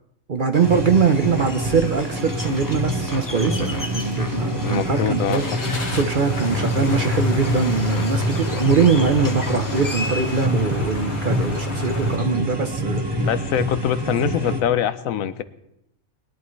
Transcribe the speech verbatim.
وبعدين برضه جبنا جبنا بعد السير اكسبكشن، جبنا ناس ناس كويسه. عارف سولشاير كان شغال ماشي حلو جدا، ناس كتير. مورينيو مع انه بكره جدا طريقه لعبه وشخصيته والكلام ده، بس بس كنتوا بتفنشوا في الدوري احسن من كده.